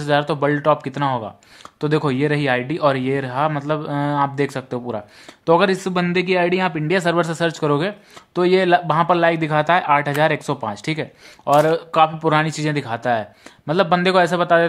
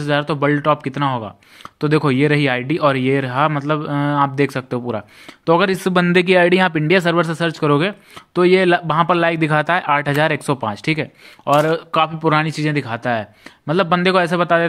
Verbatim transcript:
हज़ार तो blood top कितना होगा। तो देखो ये रही आईडी और ये रहा, मतलब आप देख सकते हो पूरा। तो अगर इस बंदे की आईडी आप इंडिया सर्वर से सर्च करोगे तो ये वहां पर लाइक दिखाता है आठ हजार एक सौ पाँच, ठीक है, और काफी पुरानी चीजें दिखाता है। मतलब बंदे को ऐसा बता देता